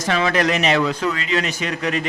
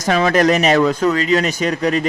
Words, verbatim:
લઈને આવ્યો છું. વિડીયોને શેર કરી દે.